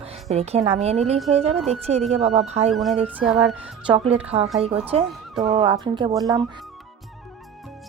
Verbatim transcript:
রেখে নামিয়ে নিলেই হয়ে যাবে। দেখছি এদিকে বাবা ভাই বোনে দেখছি আবার চকলেট খাওয়া খাই করছে। তো আফরিনকে বললাম